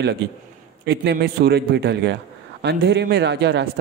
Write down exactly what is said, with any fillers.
लगी। इतने में सूरज भी ढल गया। अंधेरे में राजा रास्ता